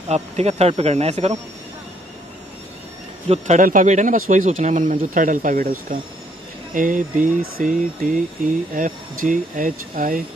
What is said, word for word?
आप ठीक है थर्ड पे करना है, ऐसे करो। जो थर्ड अल्फ़ाबेट है ना बस वही सोचना है मन में, जो थर्ड अल्फ़ाबेट है उसका। A B C D E F G H I